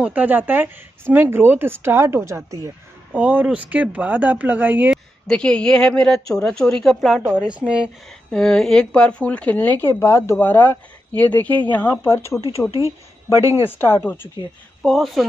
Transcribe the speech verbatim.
होता जाता है, इसमें ग्रोथ स्टार्ट हो जाती है और उसके बाद आप लगाइए। देखिए ये है मेरा चोरा चोरी का प्लांट और इसमें एक बार फूल खिलने के बाद दोबारा ये देखिए यहाँ पर छोटी छोटी बडिंग स्टार्ट हो चुकी है। बहुत सुंदर